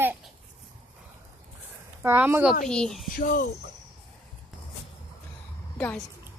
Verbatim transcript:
Alright, I'm gonna go pee. Joke. Guys.